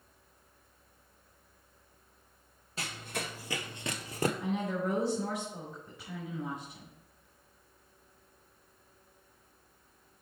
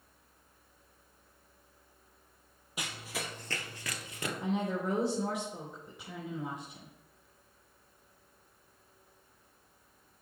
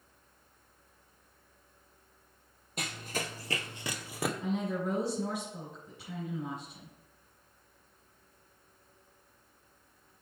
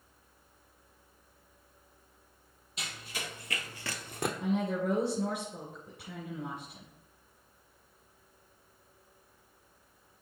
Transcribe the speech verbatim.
I neither rose nor spoke, but turned and watched him.